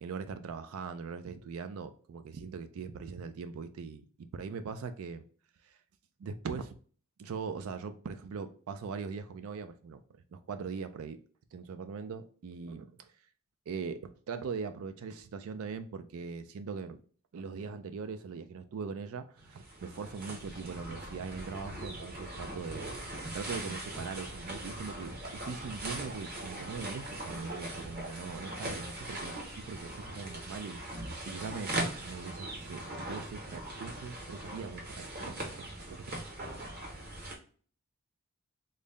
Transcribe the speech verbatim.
en lugar de estar trabajando, en lugar de estar estudiando, como que siento que estoy desperdiciando el tiempo, ¿viste? Y, y por ahí me pasa que después, yo, o sea, yo, por ejemplo, paso varios días con mi novia, por ejemplo, unos cuatro días por ahí, estoy en su departamento, y eh, trato de aprovechar esa situación también porque siento que los días anteriores, o los días que no estuve con ella, me esfuerzo mucho tipo en la universidad y en el trabajo, entonces trato de, trato de que me separar eso, ¿no? Y es como que estoy sintiendo que no me gusta estar en el trabajo, no, no, no está bien, sí, porque eso está normal y, y ya me pasa, me gusta que a veces, a veces, los días,